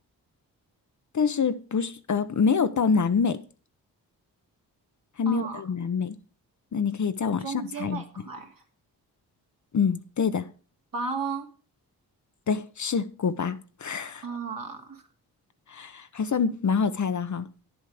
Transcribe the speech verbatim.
但是不是呃没有到南美，还没有到哦，南美。那你可以再往上中间那一猜一猜。块儿，嗯，对的，古巴吗？对，是古巴，啊，还算蛮好猜的哈。